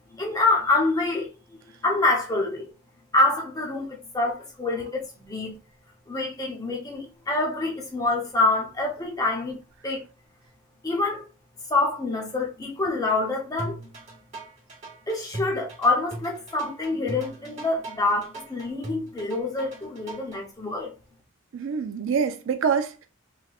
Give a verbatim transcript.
in an unway, unnatural way, as if the room itself is holding its breath, waiting, making every small sound, every tiny tick, even soft nuzzle equal louder than it should, almost like something hidden in the dark is leaning closer to hear the next word. Mhm, yes, because